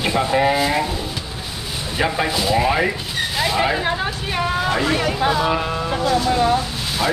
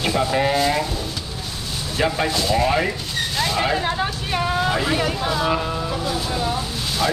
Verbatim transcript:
一百块，两百块。来，这个拿东西哦。还有一包。这个有没有？